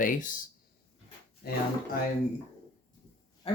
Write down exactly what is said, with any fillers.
face, and I'm